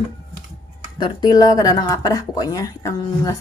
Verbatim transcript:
tortilla, kadang apa dah pokoknya yang